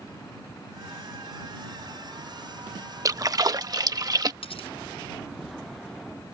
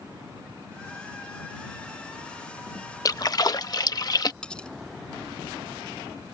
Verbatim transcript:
(no speech)